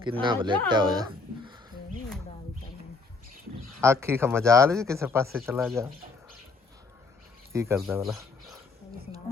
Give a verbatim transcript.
ਕਿੰਨਾ ਬਲੇਟਿਆ ਹੋਇਆ ਆਖੀ ਖਾ ਮਜਾਲ ਵੀ ਕਿਸੇ ਪਾਸੇ ਚਲਾ ਜਾ ਕੀ ਕਰਦਾ ਵਾਲਾ